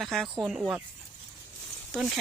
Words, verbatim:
นะคะโคนอวบต้นแข